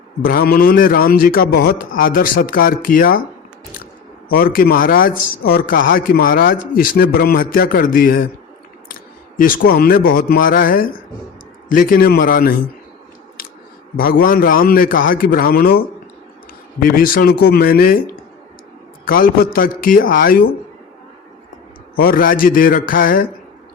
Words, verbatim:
ब्राह्मणों ने राम जी का बहुत आदर सत्कार किया और कि महाराज और कहा कि महाराज इसने ब्रह्म हत्या कर दी है, इसको हमने बहुत मारा है लेकिन ये मरा नहीं। भगवान राम ने कहा कि ब्राह्मणों, विभीषण को मैंने कल्प तक की आयु और राज्य दे रखा है